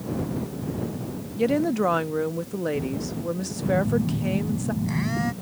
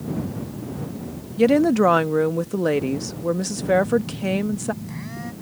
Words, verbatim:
Yet in the drawing-room with the ladies, where Missus Fairford came and sat